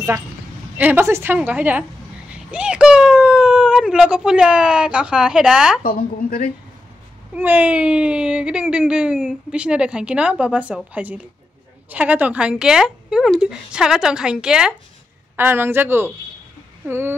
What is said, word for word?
Zack. Eh, was ist tang ka heda? Ikon vlog pula ka kha heda. Babang kubung kare. Me ding ding ding. Bishna de khan kina baba sau phajil. Chaga tong khan ke. Chaga tong khan ke. Ar mangjago.